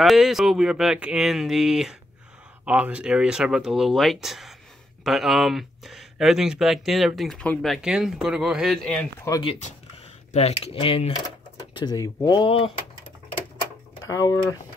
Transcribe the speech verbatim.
Guys, so we are back in the office area. Sorry about the low light, but um, everything's back in. Everything's plugged back in. Going to go ahead and plug it back in to the wall. Power.